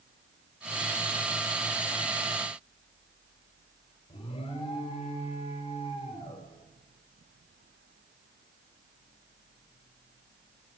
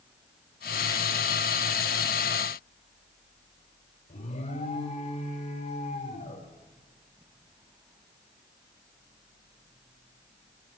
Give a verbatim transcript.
(no speech)